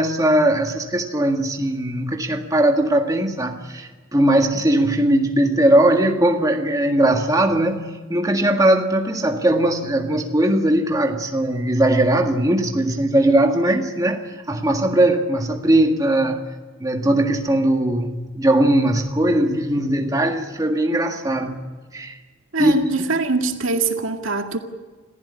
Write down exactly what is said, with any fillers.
essa, essas questões, assim, nunca tinha parado para pensar. Por mais que seja um filme de besterol ali, é engraçado, né? Nunca tinha parado para pensar, porque algumas, algumas coisas ali, claro, são exageradas, muitas coisas são exageradas, mas, né, a fumaça branca, a fumaça preta, né, toda a questão do, de algumas coisas, nos detalhes, foi bem engraçado. É diferente ter esse contato.